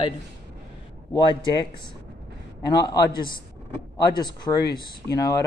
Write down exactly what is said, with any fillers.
wide decks, and I, I just I just cruise, you know. I don't